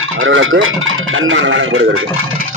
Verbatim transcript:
அவர்களுக்கு சன்மானம் வழங்கப்படுகிறது.